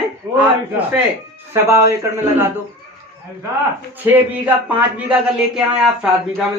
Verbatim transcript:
आप उसे सवा एकड़ में लगा दो। छह बीघा पाँच बीघा का लेके आए आप सात बीघा में